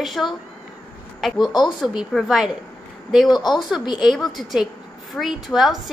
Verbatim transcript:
Special will also be provided. They will also be able to take free twelve